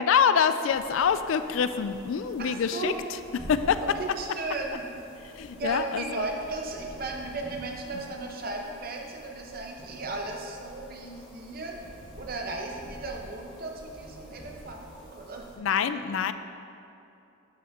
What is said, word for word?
Genau das jetzt aufgegriffen. Hm, wie geschickt. Ja, ja, also die Leute das, ich meine, wenn die Menschen auf so einer Scheibenwelt sind, dann ist eigentlich eh alles so wie hier, oder reisen die da runter zu diesem Elefanten, oder? Nein, nein.